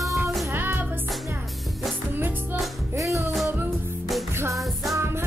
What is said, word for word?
I'll have a snack. It's the mitzvah in the living because I'm